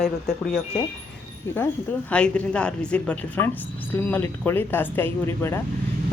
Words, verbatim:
ಇರುತ್ತೆ ಕುಡಿಯೋಕ್ಕೆ. ಈಗ ಇದು ಐದರಿಂದ ಆರು ವಿಸಿಲ್ ಬರಲಿ ಫ್ರೆಂಡ್ಸ್. ಸ್ಲಿಮ್ಮಲ್ಲಿ ಇಟ್ಕೊಳ್ಳಿ, ಜಾಸ್ತಿ ಐ ಉರಿಬೇಡ.